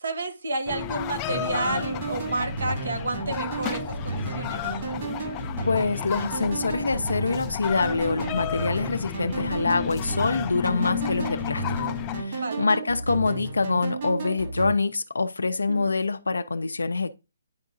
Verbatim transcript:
¿Sabes si hay algún material o marca que aguante mejor? Pues los sensores de acero inoxidable o los materiales resistentes al agua y sol duran más que los de plástico. Vale. Marcas como Decanon o Vegetronics ofrecen modelos para condiciones